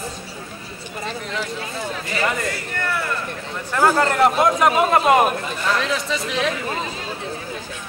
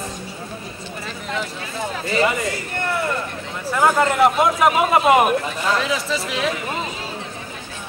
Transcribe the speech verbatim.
Vale. Comencem a carregar força a poc a poc. A veure, estàs bé?